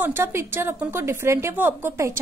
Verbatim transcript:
कौन सा पिक्चर अपन को डिफरेंट है वो आपको पहचान